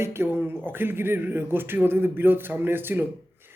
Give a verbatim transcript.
এবং অখিলগিরির গোষ্ঠীর মধ্যে কিন্তু বিরোধ সামনে এসেছিল